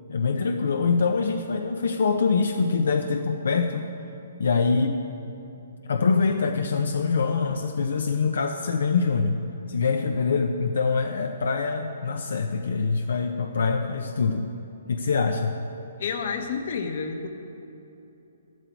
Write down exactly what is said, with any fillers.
É bem tranquilo. Ou então a gente vai num festival turístico que deve ter por perto. E aí aproveita a questão de São João, essas coisas assim. No caso, você vem em junho. Se vier em fevereiro, então é, é praia na certa aqui. A gente vai pra praia, faz tudo. O que que você acha? Eu acho incrível.